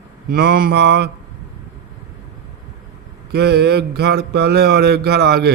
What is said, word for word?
नौ भाग के एक घर पहले और एक घर आगे।